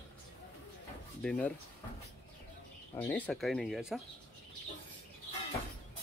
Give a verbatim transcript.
dinner आणि सकाळी निघायचा